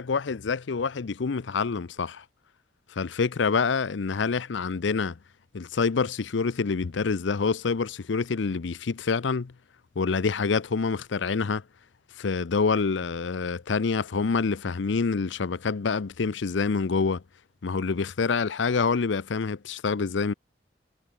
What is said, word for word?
واحد ذكي وواحد يكون متعلم صح. فالفكرة بقى ان هل احنا عندنا السايبر سيكيورتي اللي بيتدرس ده هو السايبر سيكيورتي اللي بيفيد فعلا، ولا دي حاجات هم مخترعينها في دول آه، تانية، فهم اللي فاهمين الشبكات بقى بتمشي ازاي من جوه. ما هو اللي بيخترع الحاجة هو اللي بقى فاهم هي بتشتغل ازاي.